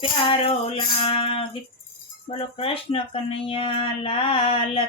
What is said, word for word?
પ્યારો લાગે। બોલો કૃષ્ણ કનૈયા લાલ